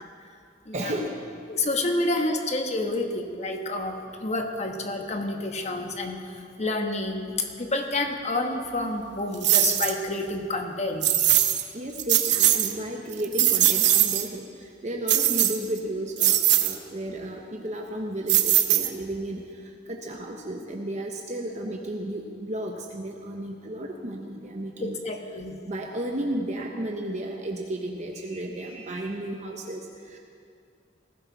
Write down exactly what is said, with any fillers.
Yeah. Social media has changed everything, like uh, work culture, communications, and learning. People can earn from home just by creating content. Yes, they can, and by creating content from their home. There are a lot of YouTube videos uh, uh, where uh, people are from villages, they are living in kacha houses, and they are still uh, making you- vlogs, and they're earning a lot of money. They are making Exactly. by earning that money, they are educating their children, they are buying new houses.